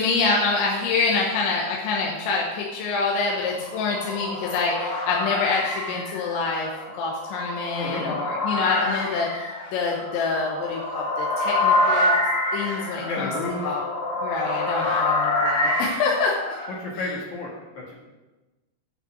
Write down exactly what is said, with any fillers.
Me, I, I hear and I kind of I kind of try to picture all that, but it's foreign to me because I I've never actually been to a live golf tournament, or you know I don't know the the the what do you call it, the technical things when it Yeah, comes the to rules. golf. Right, I don't I don't know that. What's your favorite sport? That's